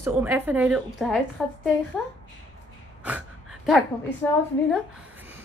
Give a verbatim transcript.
Om even een hele op de huid te gaan tegen. Daar kwam Ismael even binnen.